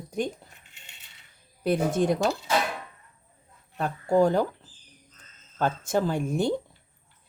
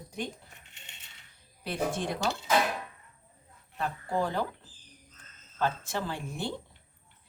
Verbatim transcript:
ഇത്തിരി പെരുംജീരകം, തക്കോലം, പച്ചമല്ലി,